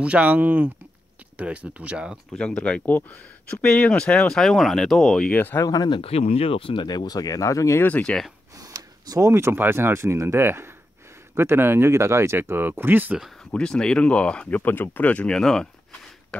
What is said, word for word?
두 장 들어가 있습니다. 두 장, 두 장 들어가 있고 축배기형을 사용, 사용을 안 해도 이게 사용하는 데는 크게 문제가 없습니다. 내구석에. 나중에 여기서 이제 소음이 좀 발생할 수는 있는데 그때는 여기다가 이제 그 구리스, 구리스나 이런 거 몇 번 좀 뿌려주면은